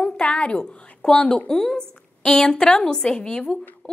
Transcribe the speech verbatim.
contrário. Quando um entra no ser vivo,